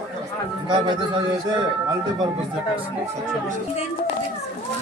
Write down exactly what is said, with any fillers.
ఇంకా పెద్ద సైజ్ అయితే మల్టీపర్పస్